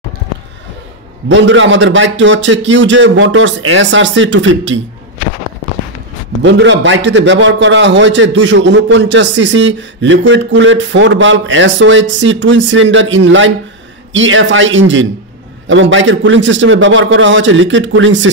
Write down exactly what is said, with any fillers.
বন্ধুরা আমাদের বাইকটি হচ্ছে কিউজে মোটরস এসআরসি টু ফিফটি। বন্ধুরা বাইকটিতে ব্যবহার করা হয়েছে দুইশো উনপঞ্চাশ CC liquid কুলেড four bulb এসওএইচসি twin cylinder inline EFI engine এবং বাইকের কুলিং সিস্টেমে ব্যবহার করা হয়েছে লিকুইড কুলিং সিস্টেম।